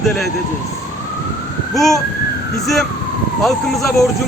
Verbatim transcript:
mücadele edeceğiz. Bu bizim halkımıza borcumuz.